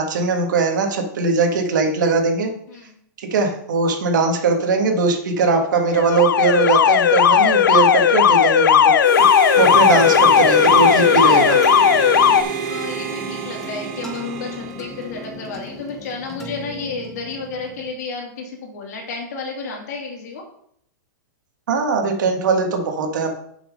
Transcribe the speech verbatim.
नाचेंगे, उनको है ना छत पे ले जाके एक लाइट लगा देंगे, ठीक है, वो उसमें डांस करते रहेंगे, दो स्पीकर आपका मेरे वाला पेयर हो जाता है, पेयर करके दे देंगे उनको, वो अपने डांस करते रहेंगे, तो ठीक भी रहेगा। किसी को बोलना है, टेंट वाले को जानता है क्या किसी को? हाँ, अरे टेंट वाले तो बहुत है।